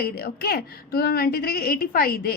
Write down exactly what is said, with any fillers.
ಇದೆ. Okay two thousand twenty ತ್ರೀಗೆ eighty five ಇದೆ.